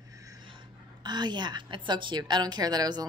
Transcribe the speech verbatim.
Oh yeah, that's so cute. I don't care that I was only